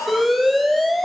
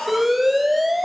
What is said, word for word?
(no speech)